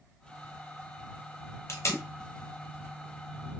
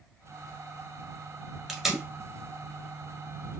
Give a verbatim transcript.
(no speech)